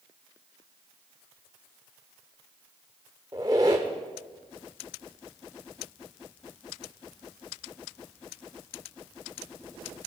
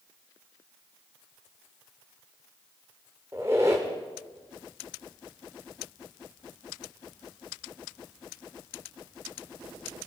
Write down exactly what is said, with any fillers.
(no speech)